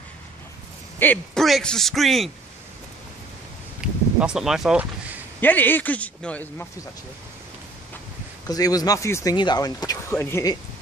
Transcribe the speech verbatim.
It breaks the screen. That's not my fault. Yeah, it is, because... No, it was Matthew's, actually. Because it was Matthew's thingy that I went and hit it.